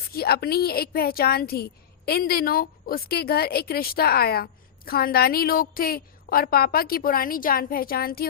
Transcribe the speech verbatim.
उसकी अपनी ही एक पहचान थी। इन दिनों उसके घर एक रिश्ता आया। खानदानी लोग थे और पापा की पुरानी जान पहचान थी